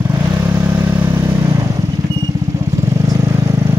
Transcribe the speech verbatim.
(no speech)